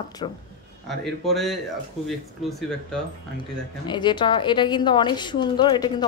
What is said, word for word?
মাত্র। আর এরপরে খুব এক্সক্লুসিভ একটা আংটি দেখেন, এই যেটা, এটা কিন্তু অনেক সুন্দর, এটা কিন্তু